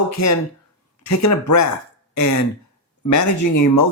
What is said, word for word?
How can taking a breath and managing emotions